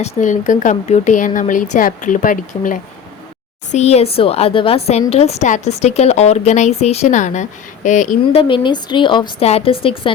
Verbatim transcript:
National income compute ചെയ്യാൻ നമ്മൾ ഈ ചാപ്റ്ററിൽ പഠിക്കും അല്ലേ. സി എസ് ഒ അഥവാ സെൻട്രൽ സ്റ്റാറ്റിസ്റ്റിക്കൽ ഓർഗനൈസേഷൻ ആണ് in the ministry of statistics